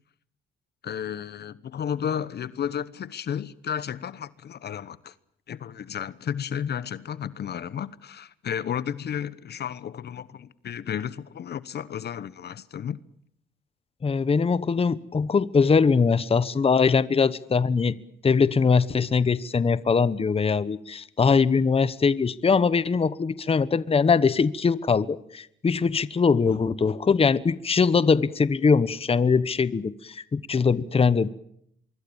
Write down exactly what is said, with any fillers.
Ee, bu konuda yapılacak tek şey gerçekten hakkını aramak. Yapabileceğin tek şey gerçekten hakkını aramak. Ee, oradaki şu an okuduğun okul bir devlet okulu mu yoksa özel bir üniversite mi? Ee, Benim okuduğum okul özel bir üniversite. Aslında ailem birazcık daha hani devlet üniversitesine geç seneye falan diyor veya bir daha iyi bir üniversiteye geç diyor ama benim okulu bitiremeden yani neredeyse iki yıl kaldı. Üç buçuk yıl oluyor burada okul. Yani üç yılda da bitebiliyormuş. Yani öyle bir şey duydum. Üç yılda bitiren de